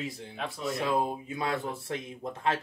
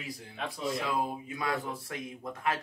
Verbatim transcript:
reason. Absolutely. So you might as well say what the hype